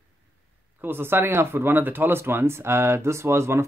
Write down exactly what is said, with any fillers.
Cool, so starting off with one of the tallest ones, uh, this was one of